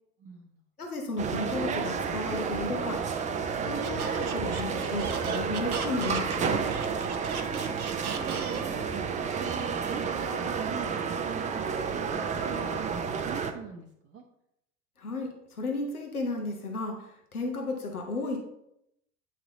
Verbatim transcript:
うん。なぜその自動車が使われているか、そういった話をしないと、あの踏み込んでいくと、そうなんですか？はい、それについてなんですが、添加物が多い